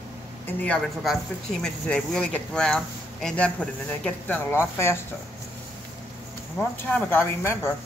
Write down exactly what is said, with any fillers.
in the oven for about fifteen minutes until they really get brown, and then put it in. It gets done a lot faster. A long time ago, I remember